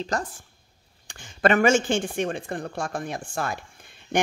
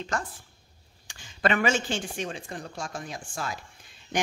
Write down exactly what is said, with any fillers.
plus. But I'm really keen to see what it's going to look like on the other side.